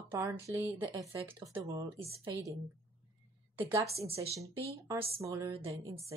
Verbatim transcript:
apparently the effect of the roll is fading. The gaps in session B are smaller than in session